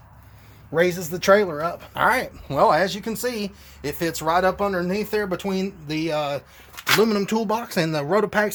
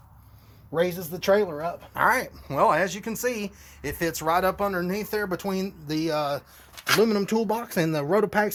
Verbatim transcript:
raises the trailer up. All right, well, as you can see, it fits right up underneath there between the uh, aluminum toolbox and the Rotopax